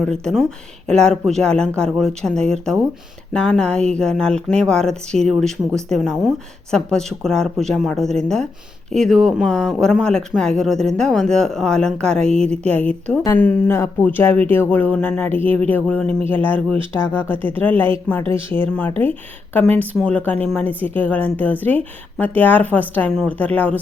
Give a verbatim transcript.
ನೋಡಿರ್ತಾನು. ಎಲ್ಲರೂ ಪೂಜಾ ಅಲಂಕಾರಗಳು ಚೆಂದಾಗಿರ್ತಾವೆ. ನಾನು ಈಗ ನಾಲ್ಕನೇ ವಾರದ ಸೀರೆ ಉಡಿಸಿ ಮುಗಿಸ್ತೇವೆ ನಾವು ಸಂಪತ್ ಶುಕ್ರವಾರ ಪೂಜೆ ಮಾಡೋದ್ರಿಂದ. ಇದು ವರಮಹಾಲಕ್ಷ್ಮಿ ಆಗಿರೋದ್ರಿಂದ ಒಂದು ಅಲಂಕಾರ ಈ ರೀತಿ ಆಗಿತ್ತು. ನನ್ನ ಪೂಜಾ ವಿಡಿಯೋಗಳು, ನನ್ನ ಅಡುಗೆ ವಿಡಿಯೋಗಳು ನಿಮಗೆಲ್ಲರಿಗೂ ಇಷ್ಟ ಆಗಾಕತ್ತಿದ್ರೆ ಲೈಕ್ ಮಾಡಿರಿ, ಶೇರ್ ಮಾಡಿರಿ, ಕಮೆಂಟ್ಸ್ ಮೂಲಕ ನಿಮ್ಮ ಅನಿಸಿಕೆಗಳನ್ನು ತಿಳಿಸ್ರಿ. ಮತ್ತು ಯಾರು ಫಸ್ಟ್ ಟೈಮ್ ನೋಡ್ತಾರಲ್ಲ ಅವರು